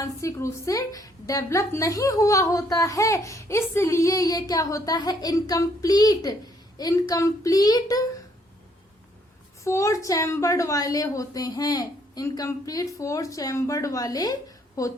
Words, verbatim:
मानसिक रूप से डेवलप नहीं हुआ होता है, इसलिए ये क्या होता है, इनकम्प्लीट इनकम्प्लीट फोर चैम्बर्ड वाले होते हैं, इनकम्प्लीट फोर चैम्बर्ड वाले होते